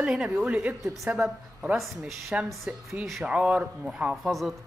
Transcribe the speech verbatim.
اللي هنا بيقول لي اكتب سبب رسم الشمس في شعار محافظة